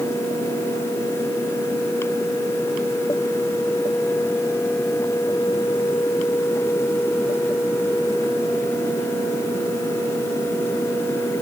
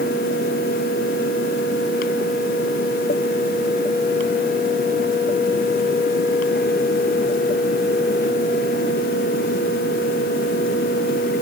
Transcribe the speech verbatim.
(no speech)